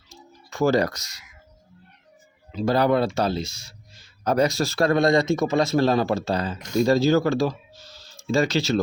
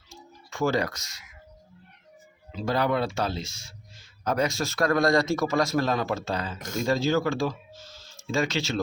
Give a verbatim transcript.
Four x बराबर अड़तालीस। अब एक्स स्क्वायर वाला जाति को प्लस में लाना पड़ता है, तो इधर जीरो कर दो, इधर खींच लो।